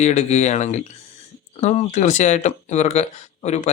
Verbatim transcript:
എടുക്കുകയാണെങ്കിൽ തീർച്ചയായിട്ടും ഇവർക്ക് ഒരു